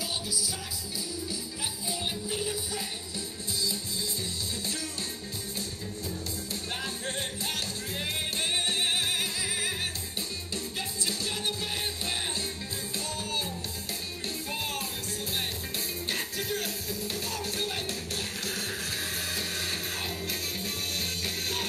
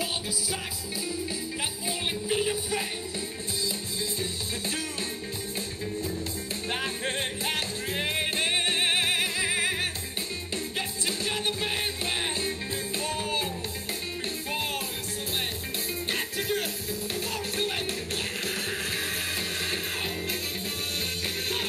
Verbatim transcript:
dog is sack, that only be afraid. The dude that hurt has created. Get together, baby, before, before it's too late. Get together before it's too late.